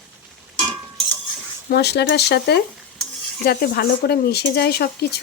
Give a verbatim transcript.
মশলাটার সাথে যাতে ভালো করে মিশে যায় সব কিছু।